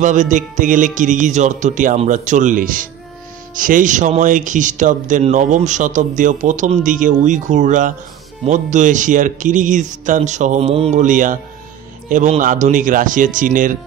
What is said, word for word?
ভাবে দেখতে গেলে কিরগিজ অর্থটি আমরা চল্লিশ। সেই সময়ে খ্রিস্টাব্দের নবম শতাব্দীয় প্রথম দিকে উইঘুররা মধ্য এশিয়ার কিরগিজস্তান সহ মঙ্গোলিয়া এবং আধুনিক রাশিয়া চীনের